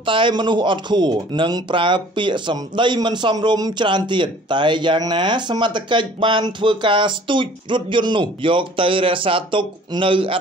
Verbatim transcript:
tai menu ọt khu nâng pra pịa sầm đây mình xăm rôm tràn tiền tại giang ná sâm mặt cách ban thưa ca stui rút yun nụ dọc tới ra sa tục nơi